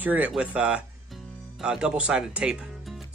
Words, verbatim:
secured it with uh, uh, double-sided tape.